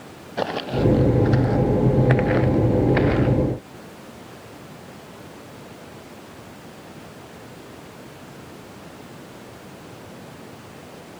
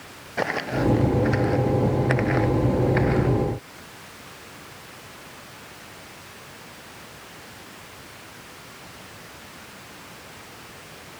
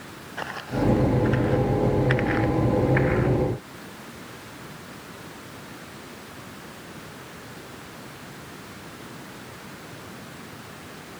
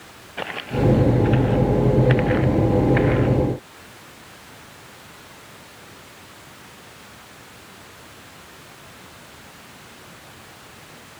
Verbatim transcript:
(no speech)